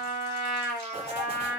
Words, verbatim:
(no speech)